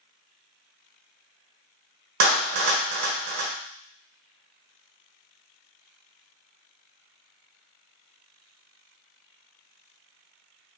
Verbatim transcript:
(no speech)